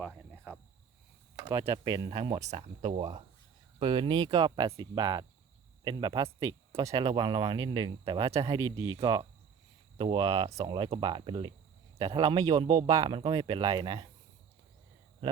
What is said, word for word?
เห็นไหมครับก็จะเป็นทั้งหมดสามตัวปืนนี่ก็แปดสิบบาทเป็นแบบพลาสติกก็ใช้ระวังระวังนิดนึงแต่ว่าจะให้ดีๆก็ตัวสองร้อยกว่าบาทเป็นเหล็กแต่ถ้าเราไม่โยนโบ๊ะบ้ามันก็ไม่เป็นไรนะ